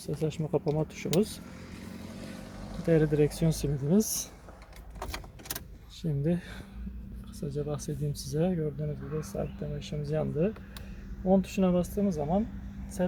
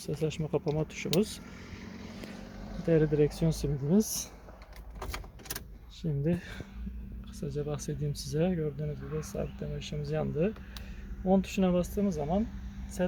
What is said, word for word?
Ses açma kapama tuşumuz. Deri direksiyon simidimiz. Şimdi kısaca bahsedeyim size. Gördüğünüz gibi sabitleme ışığımız yandı. on tuşuna bastığımız zaman